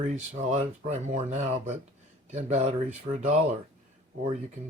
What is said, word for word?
batteries, well, it's probably more now, but ten batteries for a dollar. Or you can